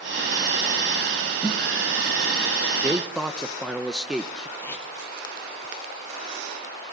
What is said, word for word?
Vague thoughts of final escape